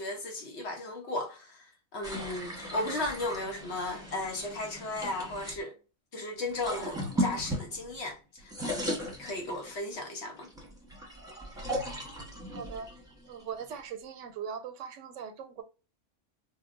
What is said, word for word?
觉得自己一把就能过。嗯，我不知道你有没有什么呃学开车呀，或者是就是真正驾驶的经验，可以跟我分享一下吗？好的，我的驾驶经验主要都发生在中国。